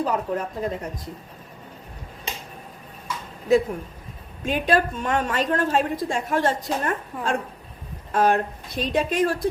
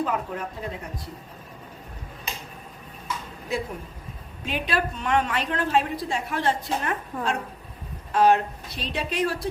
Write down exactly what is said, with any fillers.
বার করে আপনাকে দেখাচ্ছি। দেখুন প্লেটটা মাইক্রোনা ভাইব্রেট হচ্ছে দেখাও যাচ্ছে না, আর আর সেইটাকেই হচ্ছে